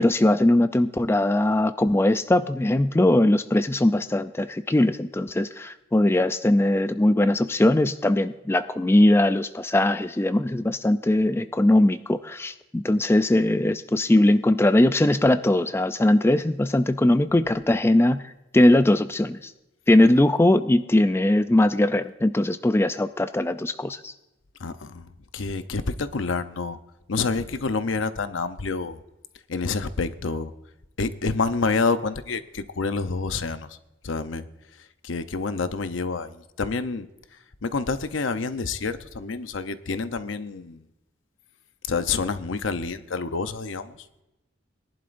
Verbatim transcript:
Pero si vas en una temporada como esta, por ejemplo, los precios son bastante asequibles, entonces podrías tener muy buenas opciones. También la comida, los pasajes y demás es bastante económico. Entonces eh, es posible encontrar, hay opciones para todo. O sea, San Andrés es bastante económico y Cartagena tiene las dos opciones. Tienes lujo y tienes más guerrero, entonces podrías adaptarte a las dos cosas. Ah, qué, qué espectacular, ¿no? No sabía que Colombia era tan amplio en ese aspecto. E- Es más, no me había dado cuenta que, que cubren los dos océanos. O sea, me, qué, qué buen dato me lleva ahí. También me contaste que habían desiertos también, o sea, que tienen también, o sea, zonas muy calientes, calurosas, digamos.